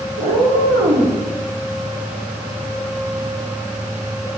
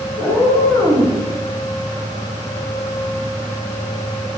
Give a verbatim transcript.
(no speech)